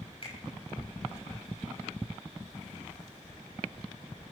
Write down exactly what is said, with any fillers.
(no speech)